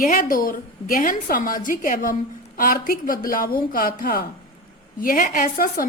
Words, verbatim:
यह दौर गहन सामाजिक एवं आर्थिक बदलावों का था। यह ऐसा